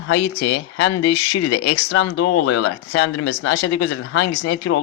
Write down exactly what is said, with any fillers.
Haiti hem de Şili'de ekstrem doğu olayı olarak nitelendirmesinde aşağıdaki özelliklerin hangisinin etkili olduğunu